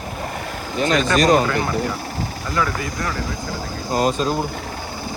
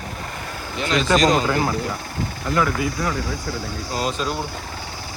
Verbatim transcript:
zero ಅಲ್ಲಿ ನೋಡಿ ಇದು ನೋಡಿ ಓ ಸರಿ ಬಿಡು